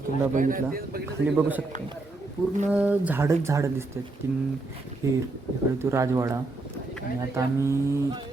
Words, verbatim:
किल्ला बघितला खाली बघू शकता पूर्ण झाडच झाडं दिसतात तीन हे इकडे तो राजवाडा आणि आता आम्ही